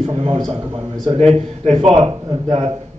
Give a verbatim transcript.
from the motorcycle, by the way. So they, they thought that